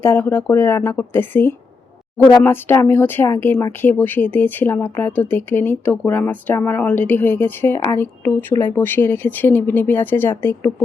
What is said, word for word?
তাড়াহুড়া করে রান্না করতেছি। গুঁড়া মাছটা আমি হচ্ছে আগে মাখিয়ে বসিয়ে দিয়েছিলাম, আপনারা তো দেখলেনই। তো গুঁড়া মাছটা আমার অলরেডি হয়ে গেছে, আর একটু চুলায় বসিয়ে রেখেছি নিভি নিভি আছে যাতে একটু